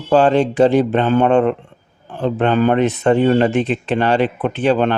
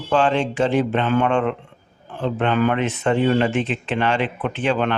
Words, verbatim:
पार एक गरीब ब्राह्मण और ब्राह्मणी सरयू नदी के किनारे कुटिया बना